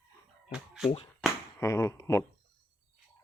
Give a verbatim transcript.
หางหมด